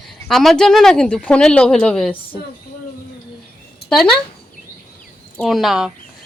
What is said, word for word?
আমার জন্য না কিন্তু ফোনের লোভে লোভে এসছে, তাই না? ও না,